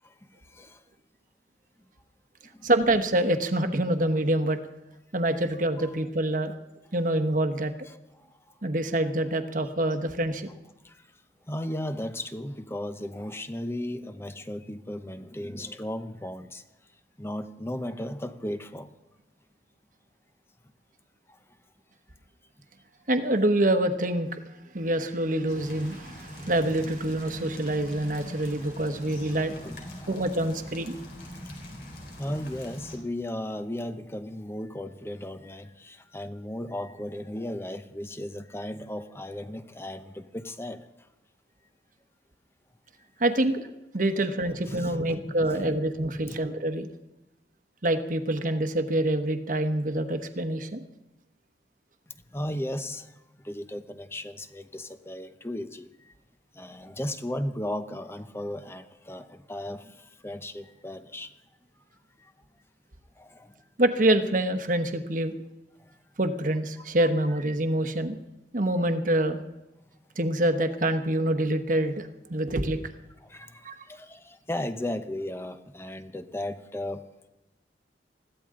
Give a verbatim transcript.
Sometimes uh, it's not you know the medium, but the majority of the people uh, you know involved that decide the depth of uh, the friendship. Ah, yeah, that's true because emotionally uh, mature people maintain strong bonds, not no matter the platform. And uh, do you ever think we are slowly losing the ability to you know socialize uh, naturally because we rely too much on screen? Ah, yes, we are we are becoming more confident online and more awkward in real life, which is a kind of ironic and a bit sad. I think digital friendship you know make uh, everything feel temporary, like people can disappear every time without explanation. Ah, yes, digital connections make disappearing too easy, and just one block or unfollow and the entire friendship vanish. But real fri- friendship leave footprints, share memories, emotion, a moment, uh, things uh, that can't be you know deleted with a click. Yeah, exactly. Uh, and that uh,